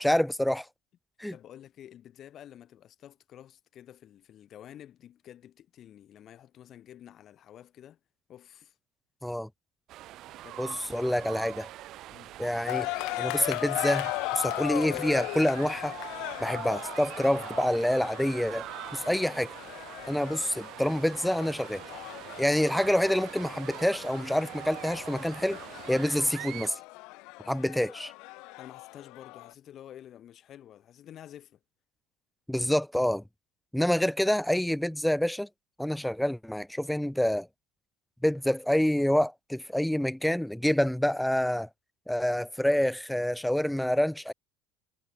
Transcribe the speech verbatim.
مش عارف بصراحة. طب بقول لك ايه، البيتزا بقى لما تبقى ستافت كراست كده في ال- في الجوانب دي بجد بتقتلني، لما يحطوا مثلا جبنه على الحواف كده. اوف. اه، بجد بص اقول لك على حاجة. مم. يعني انا بص البيتزا، بص هتقولي ايه فيها كل انواعها بحبها، ستاف كرافت بقى اللي هي العاديه، بص اي حاجه. انا بص طالما بيتزا انا شغال. يعني الحاجه الوحيده اللي ممكن ما حبيتهاش او مش عارف ما اكلتهاش في مكان حلو هي بيتزا السي فود مثلا، ما حبيتهاش. انا ما حسيتهاش برضو، حسيت اللي هو ايه ده مش حلوه، حسيت انها زفره. بالظبط اه. انما غير كده اي بيتزا يا باشا انا شغال معاك. شوف انت، بيتزا في اي وقت في اي مكان، جبن بقى، آه فراخ، آه شاورما، رانش،